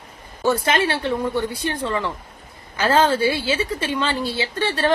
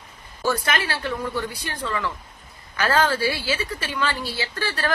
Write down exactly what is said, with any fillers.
ஒரு ஸ்டாலின் அங்கிள் உங்களுக்கு ஒரு விஷயம் சொல்லணும். அதாவது எதுக்கு தெரியுமா, நீங்க எத்தனை தடவை